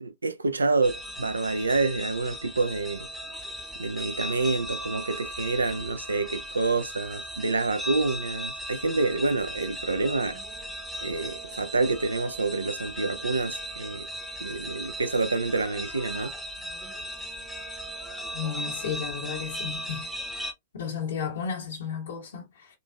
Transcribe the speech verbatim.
he escuchado barbaridades de algunos tipos de, de medicamentos, como que te generan no sé qué cosa, de las vacunas. Hay gente, bueno, el problema eh, fatal que tenemos sobre los antivacunas eh, le, le pesa totalmente a la medicina, ¿no? Eh, sí, la verdad que sí. Los antivacunas es una cosa.